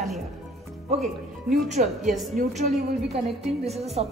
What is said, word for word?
here. Okay, neutral. Yes, neutral you will be connecting. This is a